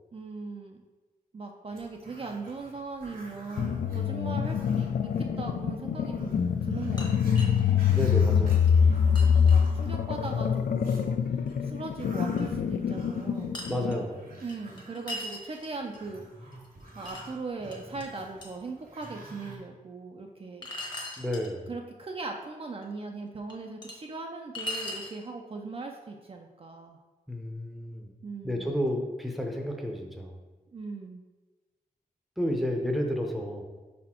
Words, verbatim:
음, 막 만약에 되게 안 좋은 상황이면 거짓말 할 수도 있겠다 그런 생각이 드는 것 같아요. 네네, 맞아요. 충격받아가지고 쓰러지고 아플 수도 있잖아요. 맞아요. 음, 그래가지고 최대한 그 아, 앞으로의 살 나를 더 행복하게 지내려고 이렇게 네. 그렇게 크게 아픈 건 아니야. 그냥 병원에서 이렇게 치료하면 돼. 이렇게 하고 거짓말 할 수도 있지 않을까. 음, 네, 음, 저도 비슷하게 생각해요, 진짜. 음, 또 이제 예를 들어서